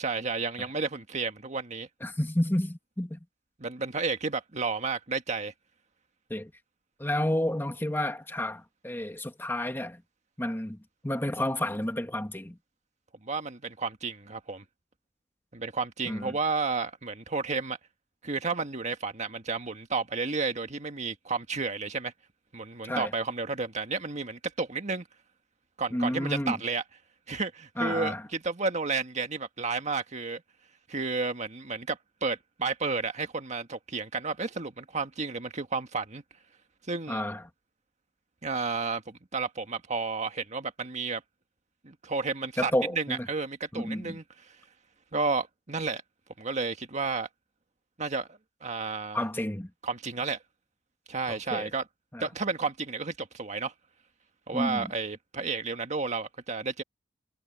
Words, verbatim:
ใช่ใช่ยังยังไม่ได้หุ่นเสียเหมือนทุกวันนี้เป็นเป็นพระเอกที่แบบหล่อมากได้ใจจริงแล้วน้องคิดว่าฉากเออสุดท้ายเนี่ยมันมันเป็นความฝันหรือมันเป็นความจริงผมว่ามันเป็นความจริงครับผมมันเป็นความจริงเพราะว่าอืมเหมือนโทเทมอ่ะคือถ้ามันอยู่ในฝันอ่ะมันจะหมุนต่อไปเรื่อยๆโดยที่ไม่มีความเฉื่อยเลยใช่ไหมหมุนหมุนใช่ต่อไปความเร็วเท่าเดิมแต่อันเนี้ยมันมีเหมือนกระตุกนิดนึงก่อนอืก่อนที่มันจะตัดเลยมอ่ะคืออ่คือคริสาโตเฟอร์โนแลนแกนี่แบบร้ายมากคือคือเหมือนเหมือนกับเปิดปลายเปิดอะให้คนมาถกเถียงกันว่าเอ๊ะสรุปมันความจริงหรือมันคือความฝันซึ่ง อ่าอ่าผมสำหรับผมอะพอเห็นว่าแบบมันมีแบบโทเทมมันสั่นกระตุกนิดนึงอะเออมีกระอืมตุกนิดนึงก็นั่นแหละผมก็เลยคิดว่าน่าจะอ่าความจริงความจริงแล้วแหละใช่โอเคใช่ก็อ่าก็ถ้าเป็นความจริงเนี่ยก็คือจบสวยเนาะเพราะว่าอืมไอ้พระเอกเลโอนาร์โดเราอะก็จะได้เจอ